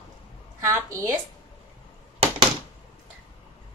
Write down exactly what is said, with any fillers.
Heart is